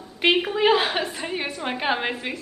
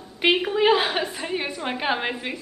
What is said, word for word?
tīklī, sajūsmā, kā mēs visi